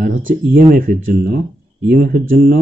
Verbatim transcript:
আর হচ্ছে ইএমএফ এর জন্য ইএমএফ এর জন্য